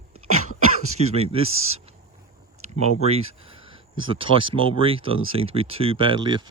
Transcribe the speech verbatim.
excuse me, this mulberry is the Tice mulberry. Doesn't seem to be too badly affected.